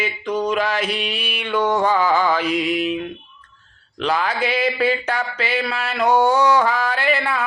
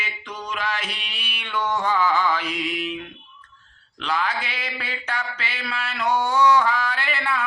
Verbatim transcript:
तू रही लोहाई। लागे बिटपे मनोहर ना